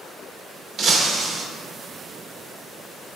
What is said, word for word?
(no speech)